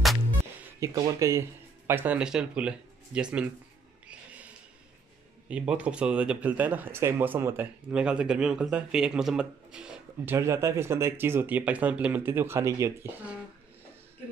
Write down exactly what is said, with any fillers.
ये कवर का ये पाकिस्तान नेशनल फूल है जैस्मिन, ये बहुत खूबसूरत होता है जब खिलता है ना। इसका एक मौसम होता है, मेरे ख्याल से गर्मियों में खिलता है, फिर एक मौसम बाद झड़ जाता है, फिर इसके अंदर एक चीज़ होती है पाकिस्तान में पहले मिलती थी, वो खाने की होती है।